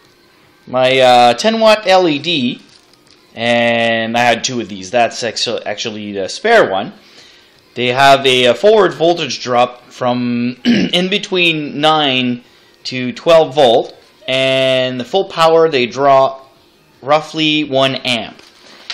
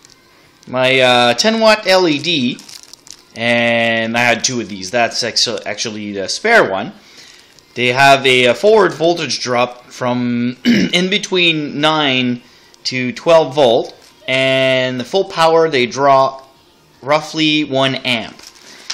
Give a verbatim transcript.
my uh, ten watt L E D, and I had two of these. That's actually actually the spare one. They have a, a forward voltage drop from in between nine to twelve volt, and the full power they draw roughly one amp.